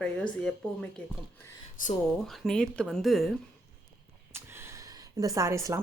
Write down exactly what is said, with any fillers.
Prayers எப்போவுமே கேட்கும். So நேற்று வந்து இந்த சாரீஸ்லாம்